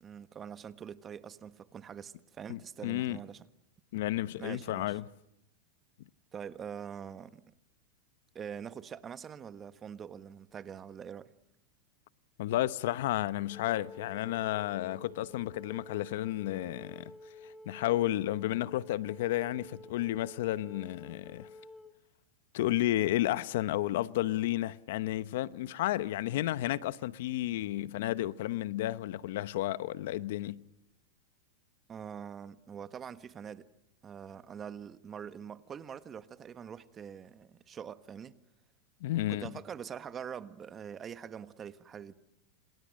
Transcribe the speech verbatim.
مم. كمان عشان طول الطريق اصلا فتكون حاجه س- فاهم تستاهل ان احنا نقعد امم عشان. لان مش ماشي هينفع. ماشي. ايوه. طيب آه... آه... ناخد شقه مثلا ولا فندق ولا منتجع ولا ايه رايك؟ والله الصراحة أنا مش عارف، يعني أنا كنت أصلا بكلمك علشان آه، نحاول بما إنك رحت قبل كده، يعني فتقول لي مثلا آه، تقول لي إيه الأحسن أو الأفضل لينا، يعني فمش عارف يعني هنا هناك أصلا في فنادق وكلام من ده، ولا كلها شقق، ولا إيه الدنيا؟ آه... هو طبعا في فنادق. آه... انا المر... الم... كل المرات اللي روحتها تقريبا روحت آه، شقق فاهمني. كنت بفكر مم. بصراحه اجرب آه، اي حاجه مختلفه، حاجه